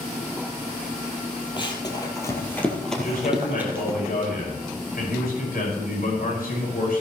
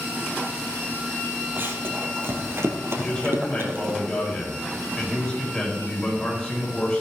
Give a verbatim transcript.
If that's a typo, we got it. And he was content to be but aren't seen the horse.